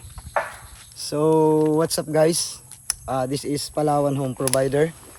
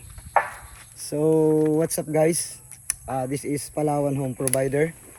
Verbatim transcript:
So what's up guys, uh, this is Palawan Home Provider.